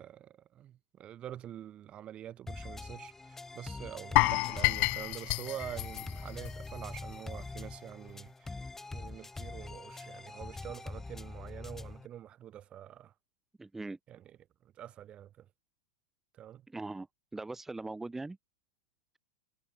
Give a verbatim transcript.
إدارة العمليات اوبريشن ريسيرش بس أو البحث العلمي والكلام ده. بس هو يعني حاليا اتقفل عشان هو في ناس يعني من كتير ومبقوش يعني هو بيشتغلوا في أماكن معينة وأماكنهم محدودة ف مهم. يعني اتقفل يعني كده. تمام. اه ده بس اللي موجود يعني.